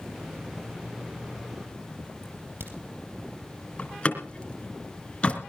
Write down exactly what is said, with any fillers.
(no speech)